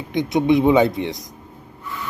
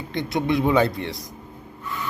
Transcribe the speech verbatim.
একটি চব্বিশ volt IPS.